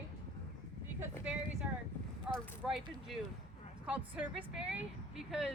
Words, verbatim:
because the berries are, are ripe in June. It's called service berry because